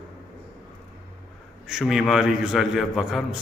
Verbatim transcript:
Şu mimari güzelliğe bakar mısın?